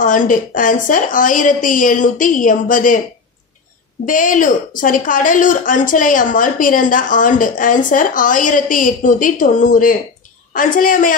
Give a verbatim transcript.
ஆண்டு. ஆன்சர் ஆயிரத்தி எழுநூத்தி எண்பது. வேலூர் சாரி கடலூர் அஞ்சலை அம்மாள் பிறந்த ஆண்டு. ஆன்சர் ஆயிரத்தி எட்நூத்தி தொண்ணூறு. அஞ்சலை அம்மையார்